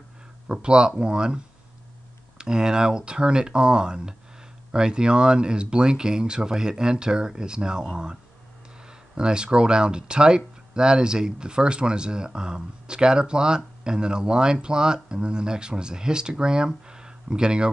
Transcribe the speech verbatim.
for plot one, and I will turn it on. Right, the on is blinking, so if I hit enter, it's now on. And I scroll down to type. That is a, the first one is a um, scatter plot, and then a line plot, and then the next one is a histogram. I'm getting over